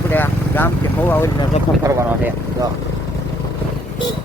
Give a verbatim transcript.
આપણે ગામથી મવા ઓરીનો રખો કરવાનો છે.